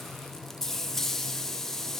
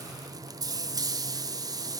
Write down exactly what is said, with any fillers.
(no speech)